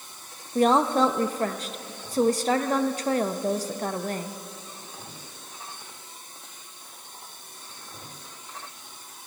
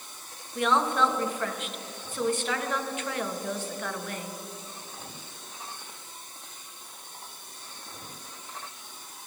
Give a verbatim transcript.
We all felt refreshed, so we started on the trail of those that got away.